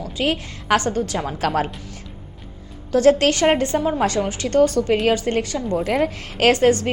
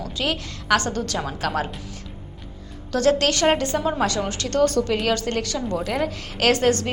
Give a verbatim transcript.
মন্ত্রী আসাদুজ্জামান কামাল। দু হাজার তেইশ সালের ডিসেম্বর মাসে অনুষ্ঠিত সুপিরিয়র সিলেকশন বোর্ডের এসএসবি